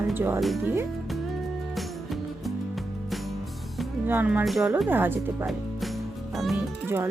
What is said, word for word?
জল দিয়ে নর্মাল জলও দেওয়া যেতে পারে। আমি জল